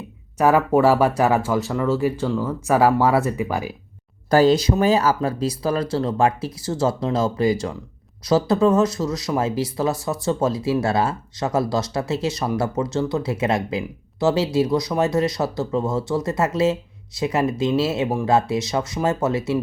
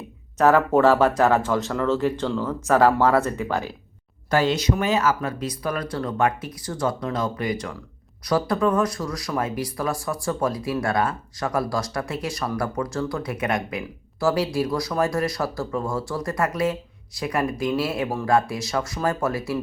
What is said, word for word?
চারা পোড়া বা চারা ঝলসানো রোগের জন্য চারা মারা যেতে পারে। তাই এই সময়ে আপনার বীজতলার জন্য বাড়তি কিছু যত্ন নেওয়া প্রয়োজন। সূর্যপ্রবাহ শুরুর সময় বীজতলা স্বচ্ছ পলিথিন দ্বারা সকাল দশটা থেকে সন্ধ্যা পর্যন্ত ঢেকে রাখবেন। তবে দীর্ঘ সময় ধরে সূর্যপ্রবাহ চলতে থাকলে সেখানে দিনে এবং রাতে সবসময় পলিথিন